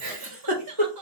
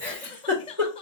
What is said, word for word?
(no speech)